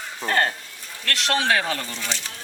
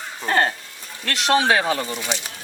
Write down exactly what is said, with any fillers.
হ্যাঁ নিঃসন্দেহে ভালো গরু ভাই।